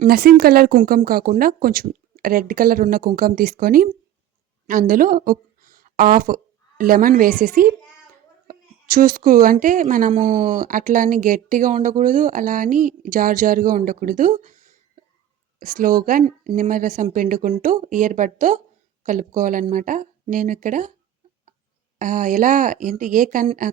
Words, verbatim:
Naseem colour కుంకుమ కాకుండా కొంచెం రెడ్ కలర్ ఉన్న కుంకుమ తీసుకొని అందులో హాఫ్ లెమన్ వేసేసి చూసుకు అంటే మనము అట్లా అని గట్టిగా ఉండకూడదు, అలా అని జారు జారుగా ఉండకూడదు. స్లోగా నిమ్మరసం పిండుకుంటూ ఇయర్ బడ్తో కలుపుకోవాలన్నమాట. నేను ఇక్కడ ఎలా అంటే ఏ కన్